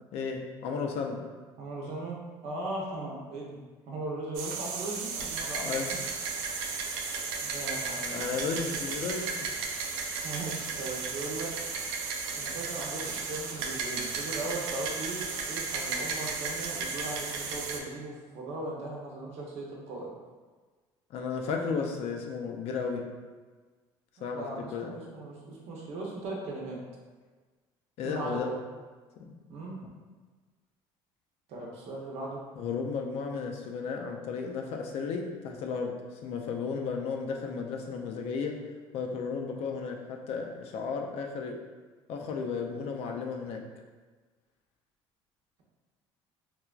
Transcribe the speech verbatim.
ايه عمر وسلمى. عمر وسلمى. اه ايه ده، عمر رشدي وانت عمر رشدي، انا ما اعرفش. أيوة. ده آه، ويلز ويلز. ماشي طيب بيقول لك، انا فاكر عمرو السولية في الجزء الاول في ارض اكتشف ان هم كانوا بيقولوا عليه كوكب غريب في الفضاء، وانتهى بحصلهم شخصية القائد. انا فاكره بس اسمه كبير قوي، صعب لا مش افتكر. مش مش مش مشكلة، اسمه ثلاث كلمات. ايه ده هو ده؟ العدد. امم طيب السؤال اللي بعده. هروب مجموعة من السجناء عن طريق نفق سري تحت الأرض، ثم يفاجئون بأنهم داخل مدرسة نموذجية، ويقررون البقاء هناك حتى إشعار آخر آخر يواجهون معلمة هناك.